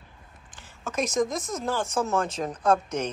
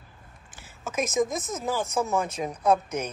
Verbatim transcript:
Okay, so this is not so much an update